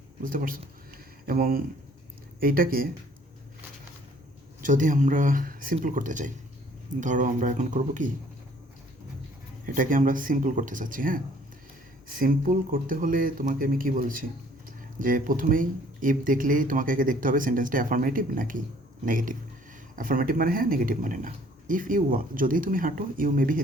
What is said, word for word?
বুঝতে পারছো? এবং এইটাকে যদি আমরা সিম্পল করতে চাই, ধরো আমরা এখন করব কি, এটাকে আমরা সিম্পল করতে চাচ্ছি। হ্যাঁ, সিম্পল করতে হলে তোমাকে আমি কি বলছি যে প্রথমেই ইফ দেখলেই তোমাকে আগে দেখতে হবে সেন্টেন্সটা অ্যাফার্মেটিভ নাকি নেগেটিভ। অ্যাফার্মেটিভ মানে হ্যাঁ, নেগেটিভ মানে না। ইফ ইউ ওয়াক, যদি তুমি হাঁটো, ইউ মে বি